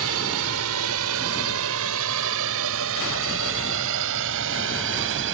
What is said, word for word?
(no speech)